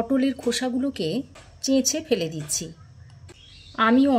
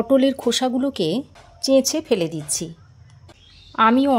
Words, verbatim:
পটলের খোসাগুলোকে চেঁচে ফেলে দিচ্ছি। আমিও